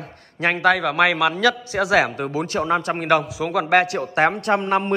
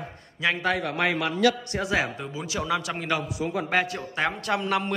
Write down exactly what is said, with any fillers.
nhanh tay và may mắn nhất sẽ giảm từ bốn triệu năm trăm nghìn đồng xuống còn ba triệu tám trăm năm mươi